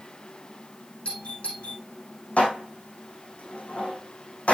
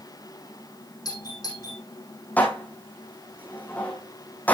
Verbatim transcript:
(no speech)